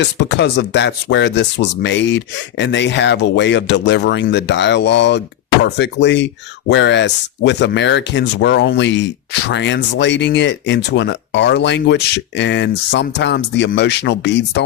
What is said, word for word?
just because of that's where this was made and they have a way of delivering the dialogue perfectly, whereas with Americans we're only translating it into an our language, and sometimes the emotional beats don't